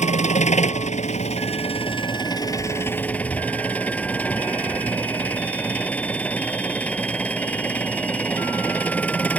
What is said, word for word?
(no speech)